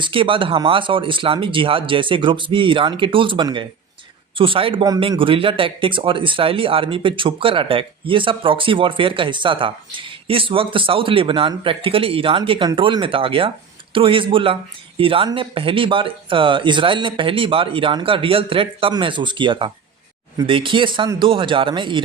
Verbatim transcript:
इसके बाद हमास और इस्लामिक जिहाद जैसे ग्रुप्स भी ईरान के टूल्स बन गए। सुसाइड बॉम्बिंग, गुरिल्ला टैक्टिक्स और इसराइली आर्मी पे छुपकर अटैक, ये सब प्रॉक्सी वॉरफेयर का हिस्सा था। इस वक्त साउथ लेबनान प्रैक्टिकली ईरान के कंट्रोल में आ गया थ्रू हिजबुल्ला। ईरान ने पहली बार इजराइल ने पहली बार ईरान का रियल थ्रेट तब महसूस किया था। देखिए सन दो हज़ार में